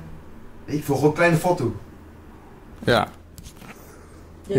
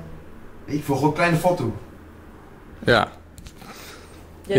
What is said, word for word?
Ik wil gewoon een kleine foto. Ja.